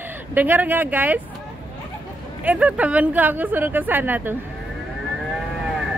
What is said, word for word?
Dengar nggak guys? Itu temenku, aku suruh ke sana tuh.